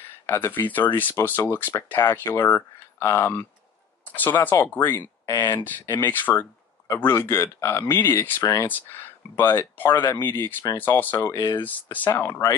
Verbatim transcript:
Uh, the V thirty is supposed to look spectacular. Um, so that's all great, and it makes for a, a really good uh, media experience. But part of that media experience also is the sound, right?